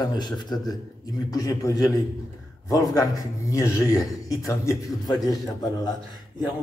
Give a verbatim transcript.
Tam jeszcze wtedy i mi później powiedzieli, Wolfgang nie żyje i to nie pił dwadzieścia parę lat. Ja